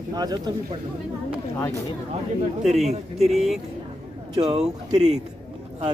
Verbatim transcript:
आज तो भी पढ़ लो आगे तरीक तरीक चौक तरीक